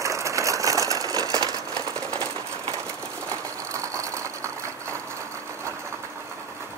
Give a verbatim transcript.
(no speech)